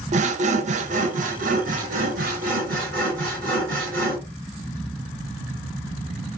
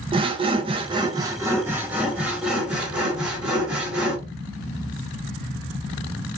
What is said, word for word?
(no speech)